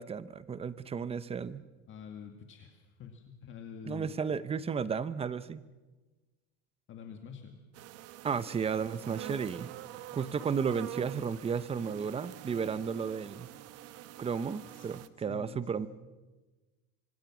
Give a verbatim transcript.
Cara, Al Pacino ese, al... Al, Pach- No me al sale, creo que se llama Adam, algo así. Adam Smasher. Ah, sí, Adam Smasher y justo cuando lo vencía se rompía su armadura, liberándolo del cromo, pero quedaba súper